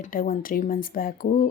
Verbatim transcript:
ಒಂದು three months back